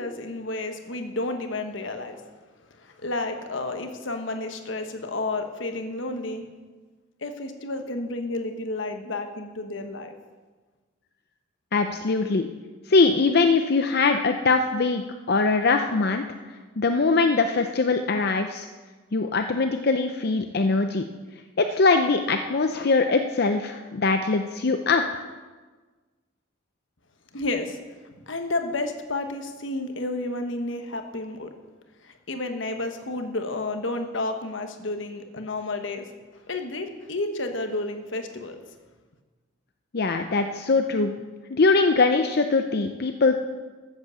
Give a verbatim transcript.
us in ways we don't even realize. Like uh, if someone is stressed or feeling lonely, a festival can bring a little light back into their life. Absolutely. See, even if you had a tough week or a rough month, the moment the festival arrives, you automatically feel energy. It's like the atmosphere itself that lifts you up. Yes, and the best part is seeing everyone in a happy mood. Even neighbors who do, uh, don't talk much during normal days will greet each other during festivals. Yeah, that's so true. During Ganesh Chaturthi, people